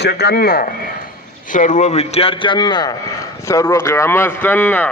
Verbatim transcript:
शिक्षकांना, सर्व विद्यार्थ्यांना, सर्व ग्रामस्थांना